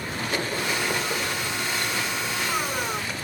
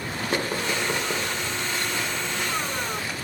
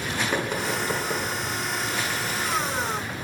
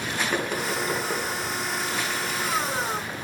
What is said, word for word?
(no speech)